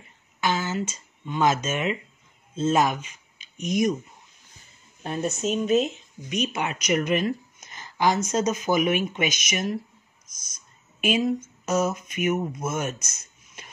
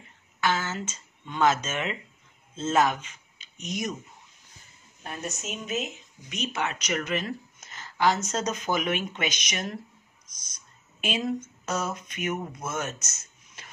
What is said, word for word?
and mother love you. Now in the same way, B part children, answer the following questions in a few words.